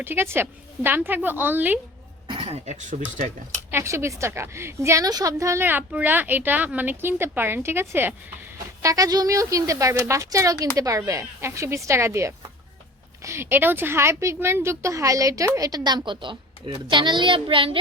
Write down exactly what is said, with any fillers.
ঠিক আছে, দাম থাকবে অনলি একশো বিশ টাকা একশো বিশ টাকা। যেন সব ধরনের আপুরা এটা মানে কিনতে পারেন, ঠিক আছে, টাকা জমিও কিনতে পারবে, বাচ্চারাও কিনতে পারবে একশো বিশ টাকা দিয়ে। এটা হচ্ছে হাই পিগমেন্ট যুক্ত হাইলাইটার। এটার দাম কত? চ্যানেলিয়া ব্র্যান্ডের